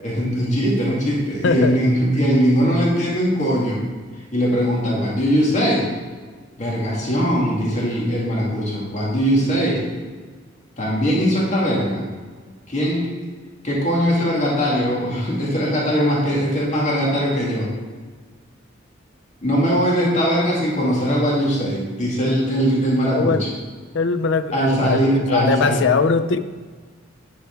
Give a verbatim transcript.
Es un chiste, un chiste. Y el, y el gringo no entiende un coño. Y le pregunta, what do you say? Vergación, dice el, el maracucho. What do you say? ¿También hizo esta verga? ¿Quién? ¿Qué coño es el vergatario? Ese vergatario más que este es más vergatario que yo. No me voy de esta verga sin conocer a what you say, dice el, el, el maracucho. El maracucho. Al salir. Al demasiado bruto.